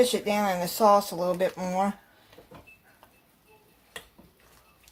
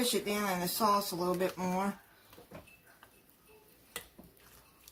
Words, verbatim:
Push it down in the sauce a little bit more.